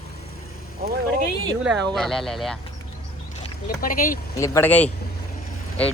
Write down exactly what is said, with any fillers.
ਓਏ ਲਿਪੜ ਗਈ ਲੈ ਲੈ ਲੈ ਲਿਆ ਲਿਪੜ ਗਈ ਲਿਪੜ ਗਈ